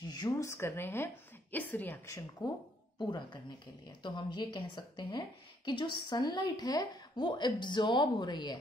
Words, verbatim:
Use कर रहे हैं इस रिएक्शन को पूरा करने के लिए। तो हम ये कह सकते हैं कि जो सनलाइट है वो एब्जॉर्ब हो रही है